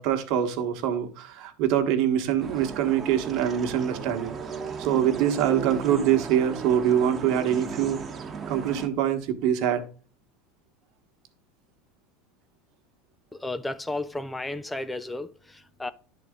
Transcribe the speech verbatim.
trust also, some without any misun- miscommunication and misunderstanding. So with this, I will conclude this here. So do you want to add any few conclusion points? You please add. Uh, that's all from my inside as well.